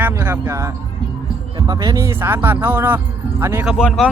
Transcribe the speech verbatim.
งามอยู่ครับกับเป็นประเพณีอีสานบ้านเฮาเนาะอันนี้ขบวนของ